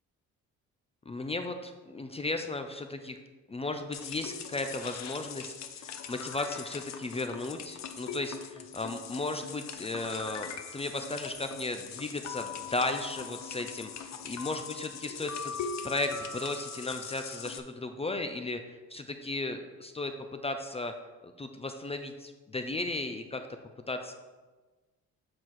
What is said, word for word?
Мне вот интересно всё-таки, может быть, есть какая-то возможность мотивацию всё-таки вернуть? Ну, то есть, ам, может быть, э, ты мне подскажешь, как мне двигаться дальше вот с этим? И, может быть, всё-таки стоит этот проект бросить и нам взяться за что-то другое? Или всё-таки стоит попытаться тут восстановить доверие и как-то попытаться